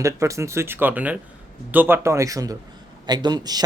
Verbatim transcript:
hundred percent switch কটনের, দোপাট্টা অনেক সুন্দর, একদম